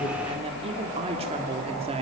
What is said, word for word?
and then even I tremble inside.